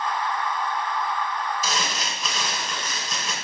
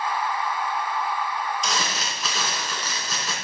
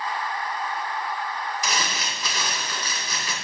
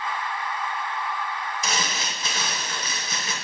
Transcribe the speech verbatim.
(no speech)